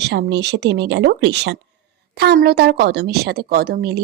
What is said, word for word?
সামনে এসে থেমে গেল কৃষাণ। থামলো তার কদমের সাথে কদম মিলিয়ে।